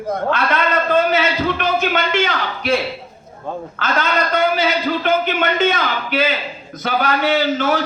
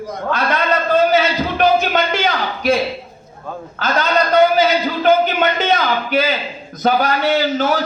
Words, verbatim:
अदालतों में है झूठों की मंडियां आपके, अदालतों में है झूठों की मंडियां आपके, ज़बाने नोच